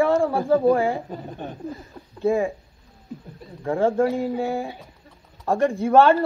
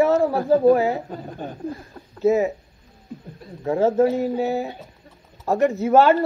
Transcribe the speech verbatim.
मतलब वो है कि गरदनी ने अगर जीवाड़